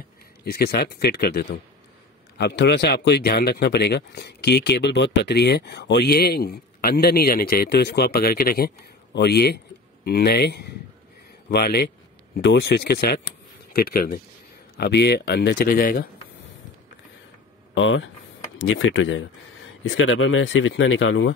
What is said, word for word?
इसके साथ फिट कर देता हूँ। अब थोड़ा सा आपको एक ध्यान रखना पड़ेगा कि ये केबल बहुत पतली है और ये अंदर नहीं जानी चाहिए, तो इसको आप पकड़ के रखें और ये नए वाले डोर स्विच के साथ फिट कर दें। अब ये अंदर चले जाएगा और ये फिट हो जाएगा। इसका रबर मैं सिर्फ इतना निकालूंगा